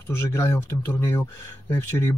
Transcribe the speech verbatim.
którzy grają w tym turnieju, chcieli